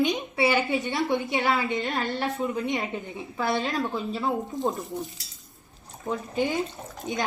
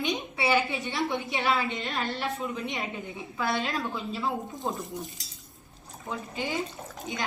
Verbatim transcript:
இப்போ இறக்கி வச்சுருக்கேன். கொதிக்கலாம் வேண்டியது நல்லா சூடு பண்ணி இறக்கி வச்சுருக்கேன். இப்போ அதில் நம்ம கொஞ்சமாக உப்பு போட்டுக்குவோம். போட்டு இதை